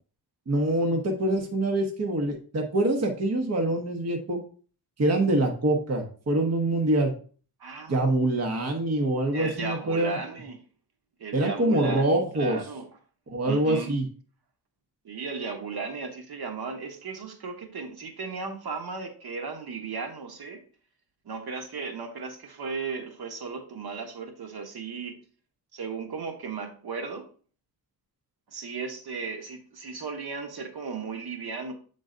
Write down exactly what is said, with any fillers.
No, ¿no te acuerdas que una vez que volé? ¿Te acuerdas de aquellos balones, viejo, que eran de la Coca? Fueron de un mundial. Mm, Yabulani o algo el así, me acuerdo. Yabulani. El Eran como Yabulani, rojos claro. o algo Ujú. así. Sí, el Yabulani, así se llamaban. Es que esos creo que ten- sí tenían fama de que eran livianos, ¿eh? No creas que, no creas que fue, fue solo tu mala suerte. O sea, sí, según como que me acuerdo, sí, este, sí, sí solían ser como muy livianos.